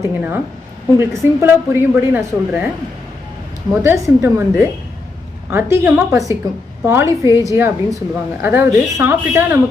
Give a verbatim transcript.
பார்த்தீங்கன்னா உங்களுக்கு சிம்பிளாக புரியும்படி நான் சொல்கிறேன். முதல் சிம்டம் வந்து அதிகமாக பசிக்கும், பாலிஃபேஜியா அப்படின்னு சொல்லுவாங்க. அதாவது சாப்பிட்டுட்டா நமக்கு